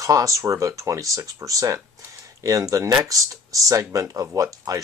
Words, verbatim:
costs were about twenty-six percent. In the next segment of what I